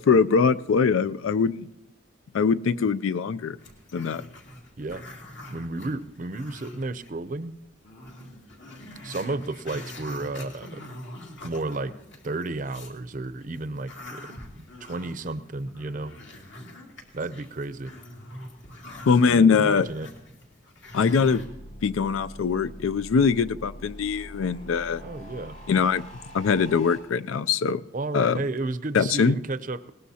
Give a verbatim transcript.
For a broad flight, I I wouldn't. I would think it would be longer than that. Yeah, when we were when we were sitting there scrolling, some of the flights were uh, more like thirty hours or even like twenty something. You know, that'd be crazy. Well, man, uh, I gotta be going off to work. It was really good to bump into you, and uh, oh, yeah. you know, I I'm headed to work right now. So, all right, um, hey, it was good to see you and catch up